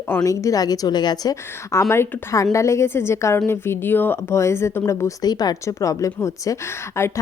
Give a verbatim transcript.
অনেক দিন আগে চলে গেছে। আমার একটু ঠান্ডা লেগেছে, যে কারণে ভিডিও ভয়েসে তোমরা বুঝতেই পারছো প্রবলেম হচ্ছে। আর